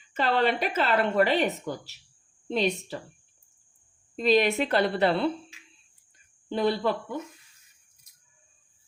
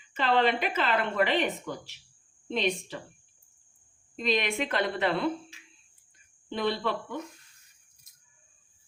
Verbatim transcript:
కావాలంటే కారం కూడా వేసుకోవచ్చు, మీ ఇష్టం. ఇవి వేసి కలుపుదాము. నువ్వుల పప్పు